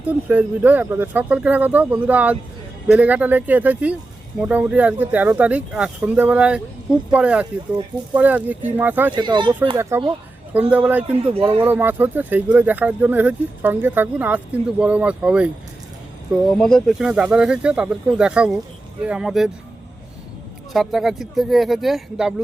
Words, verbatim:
নতুন fresh video আপনাদের সকলকে স্বাগত। বন্ধুরা, আজ বেলেঘাটা লেকে এসেছি। মোটামুটি আজকে তেরো তারিখ আর সন্ধ্যেবেলায় কূপ পাড়ে আছি। তো কূপ পাড়ে আজকে কী মাছ হয় সেটা অবশ্যই দেখাবো। সন্ধ্যেবেলায় কিন্তু বড় বড় মাছ হচ্ছে, সেইগুলোই দেখার জন্য এসেছি। সঙ্গে থাকুন, আজ কিন্তু বড় মাছ হবেই। তো আমাদের পেছনে দাদারা এসেছে, তাদেরকেও দেখাবো। যে আমাদের সাতটাগাছির থেকে এসেছে ডাব্লু